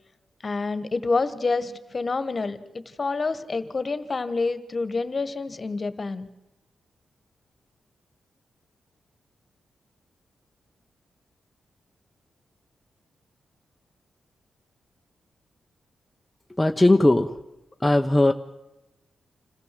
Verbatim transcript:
And it was just phenomenal. It follows a Korean family through generations in Japan. Pachinko. I've heard